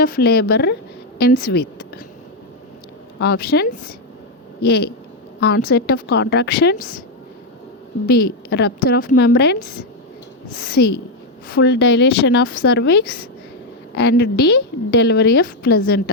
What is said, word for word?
of labor ends with? Options: A. Onset of contractions, B. Rupture of membranes, C. Full dilation of cervix, and D. Delivery of placenta.